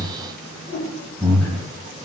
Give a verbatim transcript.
Okay.